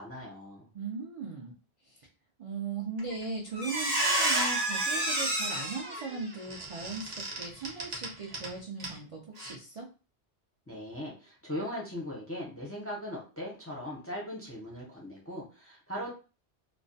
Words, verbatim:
많아요. 음. 어 근데 조용한 친구나 자기 얘기를 잘 안 하는 사람도 자연스럽게 참여할 수 있게 도와주는 방법 혹시 있어? 네, 조용한 친구에게 내 생각은 어때?처럼 짧은 질문을 건네고 바로